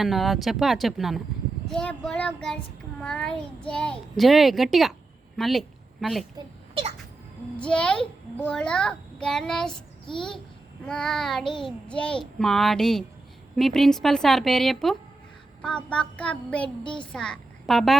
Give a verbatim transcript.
చెప్పు అది చెప్పు నాన్న. జై గట్టిగా మళ్ళీ మళ్ళీ జై బోలో గణేష్కి మాడి జై. మాడి. మీ ప్రిన్సిపల్ సార్ పేరు చెప్పు. పబాక బెడ్డి సార్. పబా